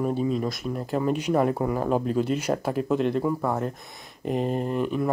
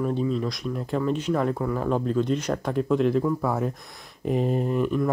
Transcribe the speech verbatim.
di Minoshin, che è un medicinale con l'obbligo di ricetta che potrete comprare eh, in una